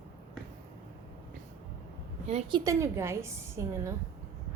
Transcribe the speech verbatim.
Nakita nyo guys, yung ano,